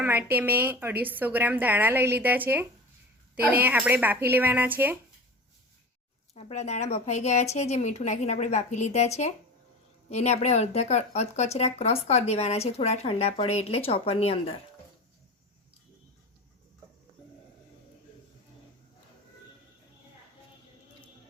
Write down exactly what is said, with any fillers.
માટે મેં અઢીસો ગ્રામ દાણા લઈ લીધા છે, તેને આપણે બાફી લેવાના છે। આપણા દાણા બફાઈ ગયા છે, જે મીઠું નાખીને આપણે બાફી લીધા છે, એને આપણે અડધા અધકચરા ક્રશ કરી દેવાના છે, થોડા ઠંડા પડે એટલે ચોપરની અંદર।